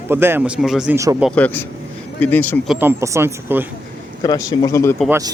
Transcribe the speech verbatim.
Подивимось, може з іншого боку, якось під іншим кутом по сонцю, коли краще можна буде побачити.